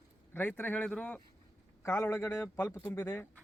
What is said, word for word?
ರೈತರೇ ಹೇಳಿದರು ಕಾಲೊಳಗಡೆ ಪಲ್ಪ್ ತುಂಬಿದೆ,